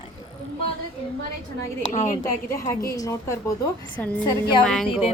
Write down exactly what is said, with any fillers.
ತುಂಬಾ ಅಂದ್ರೆ ತುಂಬಾನೇ ಚೆನ್ನಾಗಿದೆ, ಎಲಿಗೆಂಟ್ ಆಗಿದೆ. ಹಾಗೆ ಇಲ್ಲಿ ನೋಡ್ತಾ ಇರಬಹುದು ಸಣ್ಣ ಮ್ಯಾಂಗೋ